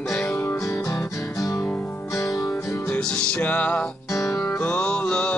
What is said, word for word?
name. There's a shot